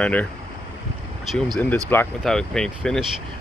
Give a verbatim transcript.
She comes in this black metallic paint finish